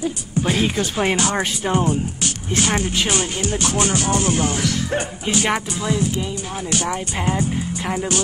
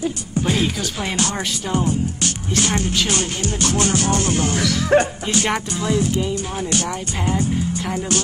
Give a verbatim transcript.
But Hiko's playing Hearthstone. He's kind of chilling in the corner all alone. He's got to play his game on his iPad, kind of